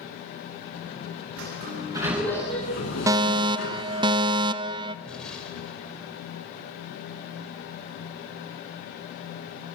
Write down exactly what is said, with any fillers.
(no speech)